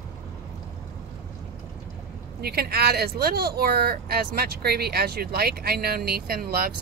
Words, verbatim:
You can add as little or as much gravy as you'd like. I know Nathan loves